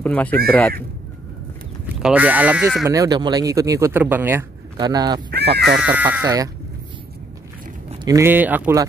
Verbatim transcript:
pun masih berat. Kalau di alam sih sebenarnya udah mulai ngikut-ngikut terbang ya, karena faktor terpaksa ya. Ini aku latih